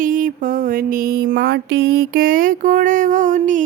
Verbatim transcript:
पवनी माटी के कोड़वनी